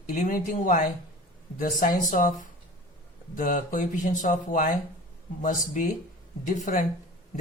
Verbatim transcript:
eliminating y, the signs of the coefficients of y must be different